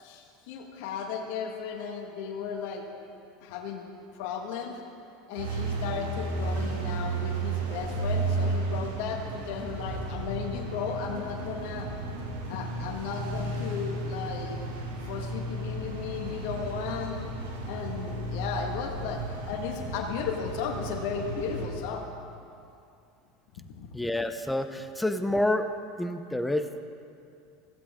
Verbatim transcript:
he had a girlfriend and they were like having problems, and he started to going down with his best friend. So he wrote that to tell her like, I'm letting you go. I'm not gonna, uh, I'm not going to like force you to be with me if you don't want. And yeah, it was like, and it's a beautiful song. It's a very beautiful song. Yeah, so so it's more interest